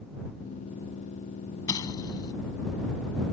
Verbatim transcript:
(no speech)